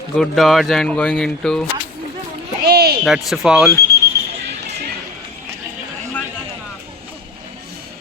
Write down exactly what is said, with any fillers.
Good dodge and going into. That's a foul.